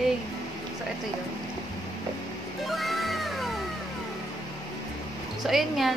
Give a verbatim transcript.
Okay. So, ito yun. So, ayun nga.